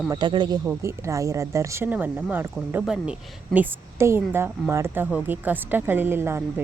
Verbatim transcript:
ಮಠಗಳಿಗೆ ಹೋಗಿ ರಾಯರ ದರ್ಶನವನ್ನು ಮಾಡಿಕೊಂಡು ಬನ್ನಿ. ನಿಷ್ಠೆಯಿಂದ ಮಾಡ್ತಾ ಹೋಗಿ, ಕಷ್ಟ ಕಳಿಲಿಲ್ಲ ಅನ್ಬೇಡಿ.